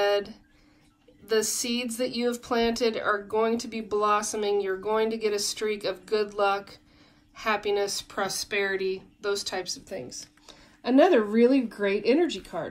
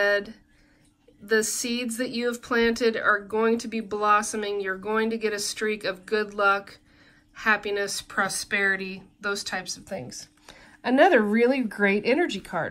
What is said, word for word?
The seeds that you have planted are going to be blossoming. You're going to get a streak of good luck, happiness, prosperity, those types of things. Another really great energy card.